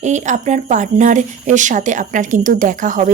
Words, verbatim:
এই আপনার পার্টনার এর সাথে আপনার কিন্তু দেখা হবে।